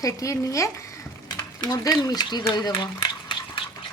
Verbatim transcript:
ফেটিয়ে নিয়ে মধ্যে মিষ্টি দই দেবো।